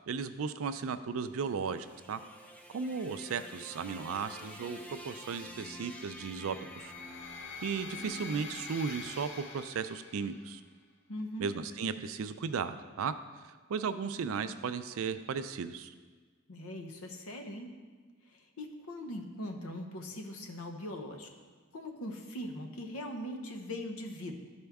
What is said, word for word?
Eles buscam assinaturas biológicas, tá? Como certos aminoácidos ou proporções específicas de isótopos, que dificilmente surgem só por processos químicos. Uhum. Mesmo assim, é preciso cuidado, tá? Pois alguns sinais podem ser parecidos. É, isso é sério, hein? E quando encontram um possível sinal biológico, como confirmam que realmente veio de vida?